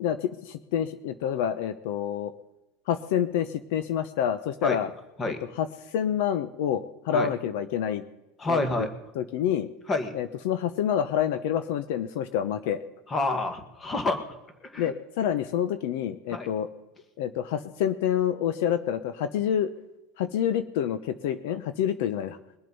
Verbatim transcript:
じゃあ、ち失点しえ、例えば、えっと、はっせんてん失点しました。そしたはい、ら、えっと、はい。はっせんまんを払はい。わなければいけないってなったはいはい。時に、はい。えっと、そのはっせんまんが払えなければ、その時点でその人は負け。はあ、はあ。で、さらにその時に、えっはい。とえっと、はっせんてんを支払ったら、とはちじゅうはちじゅうリットルの血液ん、はちじゅうリットルじゃないな。